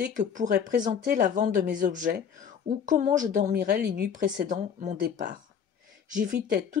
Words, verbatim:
que pourrait présenter la vente de mes objets ou comment je dormirais les nuits précédant mon départ. J'évitais tout